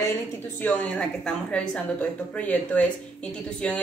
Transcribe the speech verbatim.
La institución en la que estamos realizando todos estos proyectos es institución